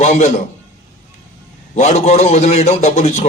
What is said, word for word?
బాంబేలో వాడుకోవడం, వదిలేయడం, డబ్బులు ఇచ్చుకోవడం.